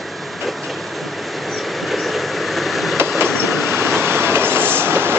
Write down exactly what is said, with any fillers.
(no speech)